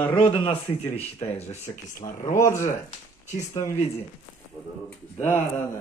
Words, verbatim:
Родонасытили, считают же, все кислород же в чистом виде. Да, да, да.